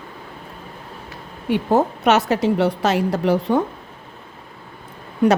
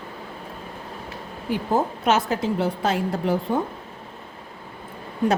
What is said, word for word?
இப்போது cross cutting blouse தான் இந்த ப்ளவுஸும். இந்த